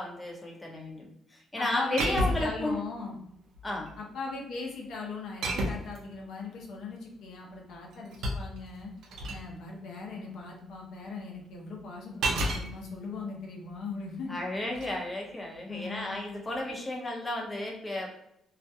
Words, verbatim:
வந்து சொல்லி தர வேண்டும். ஏன்னா அப்பாவே பெரியவங்களுக்கும் பேசிட்டாலும் ஆ. அப்பாவே பேசிட்டாலும் நான் இல்ல தாத்தா அப்படிங்கிற மாரி போய் சொன்னேன்னு வச்சுக்கயேன், அப்புறம் தாத்தா நினைச்சுப்பாங்க, அ பாரு பேரன் என்னை பார்த்துப்பான், பேரன் எனக்கு எவ்ளோ பாசம் குடுக்குறான் தெரியுமா? சொல்லுவாங்க தெரியுமா? அப்படின்னு. அழகு, அழகு, அழகு. ஏன்னா இது போல விஷயங்கள் தான் வந்து பெ